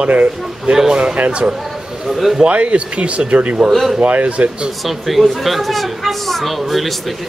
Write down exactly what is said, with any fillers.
They don't want to answer. Why is peace a dirty word? Why is it? It's something fantasy. It's not realistic.